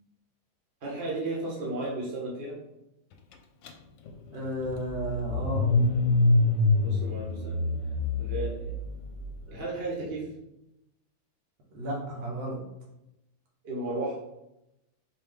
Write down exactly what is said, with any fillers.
هل حياتك ليها فصل معين بيستخدم فيها؟ اه آه. فصل معين بيستخدم فيها. هل الحاجة دي تكييف؟ لا غلط. يبقى مروحة.